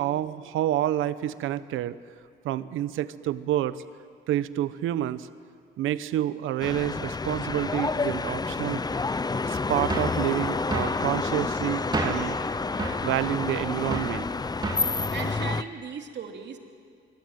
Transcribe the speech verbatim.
of how all life is connected, from insects to birds, trees to humans, makes you uh, realize responsibility isn't optional. It's part of living uh, consciously and valuing the environment. And sharing these stories